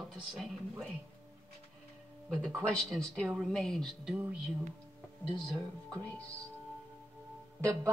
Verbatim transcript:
the same way. But the question still remains, do you deserve grace? The